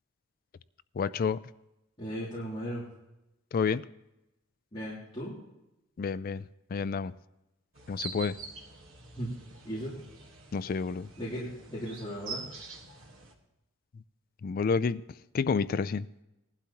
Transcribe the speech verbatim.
Guacho, Eita, compañero. ¿todo bien? Bien, ¿tú? Bien, bien, ahí andamos. ¿Cómo se puede? ¿Y eso? No sé, boludo. ¿De qué, de qué te suena ahora? Boludo, ¿qué, qué comiste recién?